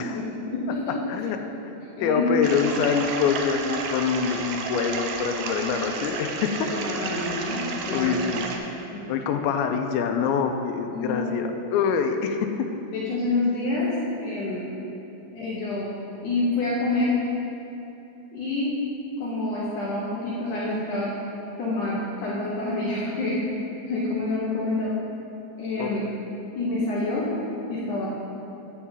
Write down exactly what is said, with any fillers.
Te va a pedir un sancocho así con huevos para comer en la noche. Uy, sí. Uy, con pajarilla, no, gracias. Uy. De hecho, hace unos días em, eh, yo y fui a comer y como estaba un poquito, o sea, necesitaba tomar caldo de pajarilla porque ahí como me lo recomendó, em, Ok. y me salió y estaba